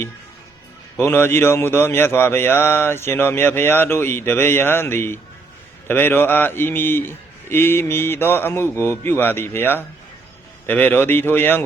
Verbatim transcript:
ဘုန်းတော်ကြီးတော်မူသောမြတ်စွာဘုရားရှင်တော်မြတ်ဖရာတို့ဤတပည့်ယဟန်သည်တပည့်တော်အားဤမိဤမိသောအမှုကိုပြုပါသည်ဖရာတပည့်တော်သည်ထိုယံ